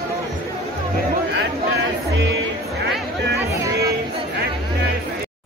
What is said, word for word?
At the seats, at the seats, at the seats.